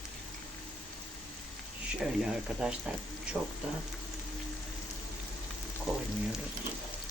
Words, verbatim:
Şöyle arkadaşlar, çok da koymuyoruz.